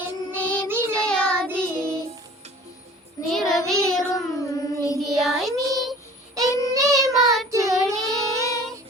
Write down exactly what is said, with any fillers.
എന്നെ നിലയാതെ നിറവേറും നിധിയായി നീ എന്നെ മാറ്റണേ.